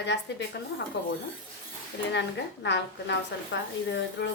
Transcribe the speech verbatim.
ಜಾಸ್ತಿ ಬೇಕಂದ್ರೂ ಹಾಕ್ಕೋಬೋದು. ಇಲ್ಲಿ ನನಗೆ ನಾಲ್ಕು ನಾವು ಸ್ವಲ್ಪ ಇದು ಇದ್ರೊಳಗೆ